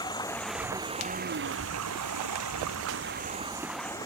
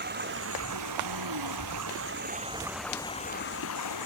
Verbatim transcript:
(no speech)